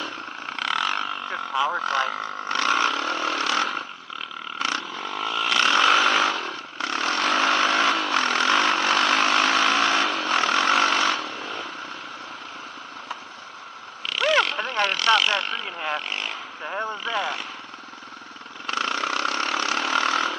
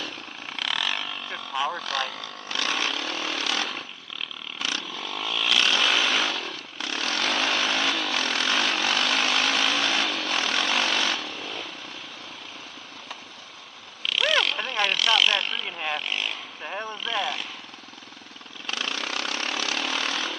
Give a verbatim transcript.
Just power sliding. I think I just chopped that tree in half. What the hell is that?